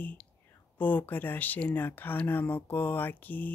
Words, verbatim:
Bokarashina kana moko aki.